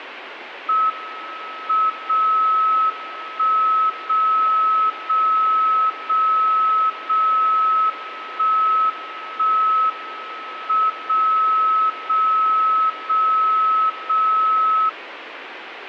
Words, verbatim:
(no speech)